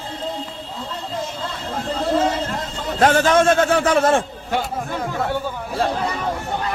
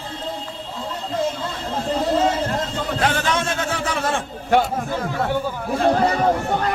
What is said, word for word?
দাঁড়াও দাঁড়াও দাঁড়াও দাঁড়াও দাঁড়াও